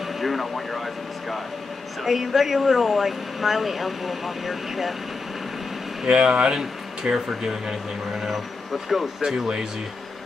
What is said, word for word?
June, I want your eyes in the sky. Hey, you got your little, like, smiley emblem on your chest. Yeah, I didn't care for doing anything right now. Let's go, Six. Too lazy.